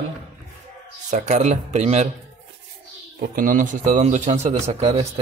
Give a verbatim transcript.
sacarla primero, porque no nos está dando chance de sacar este